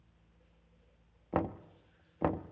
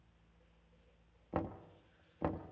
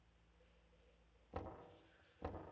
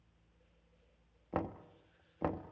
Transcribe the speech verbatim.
(no speech)